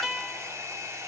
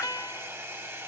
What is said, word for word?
(no speech)